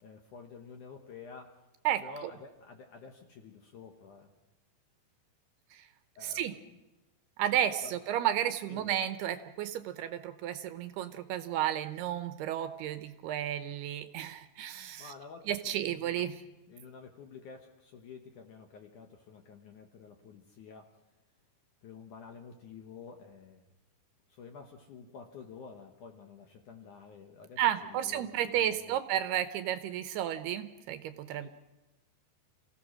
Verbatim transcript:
eh, fuori dall'Unione Europea, ecco. Però ade- ade- adesso ci rido sopra. Eh. Sì, adesso, però magari sul sì. momento, ecco, questo potrebbe proprio essere un incontro casuale, non proprio di quelli piacevoli. In una repubblica ex sovietica mi hanno caricato su una camionetta della polizia per un banale motivo, eh, sono rimasto su un quarto d'ora, poi mi hanno lasciato andare. Adesso ah, forse un pretesto per chiederti dei soldi? Sai che potrebbe...